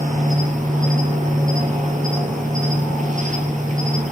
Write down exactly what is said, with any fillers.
(no speech)